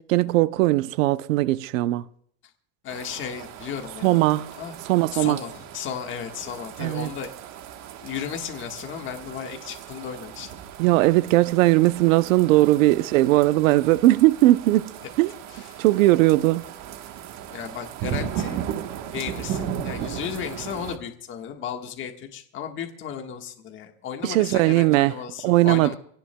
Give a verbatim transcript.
Gene korku oyunu su altında geçiyor ama. Ee, şey biliyorum ya. Soma. Ha, Soma Soma. Soma. Soma evet Soma. Tabii Evet. onda yürüme simülasyonu ama ben de bayağı ilk çıktığında oynamıştım. Ya evet, gerçekten yürüme simülasyonu doğru bir şey bu arada, benzettim. Evet. Çok yoruyordu. Yani bak garanti beğenirsin. Yani yüzde yüz beğenirsin ama o da büyük ihtimalle Baldur's Gate üç. Ama büyük ihtimal oynamışsındır yani. Bir şey Oynamadıysan söyleyeyim evet mi? oynamalısın. Oynamadım. Oynam